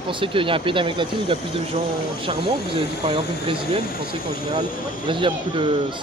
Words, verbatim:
Vous pensez qu'il y a un pays d'Amérique latine où il y a plus de gens charmants? Vous avez dit par exemple une brésilienne. Vous pensez qu'en général, au Brésil, il y a beaucoup de